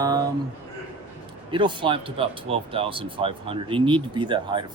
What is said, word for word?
Um, it'll fly up to about twelve thousand five hundred. You need to be that high to